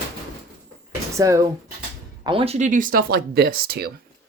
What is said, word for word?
So I want you to do stuff like this too.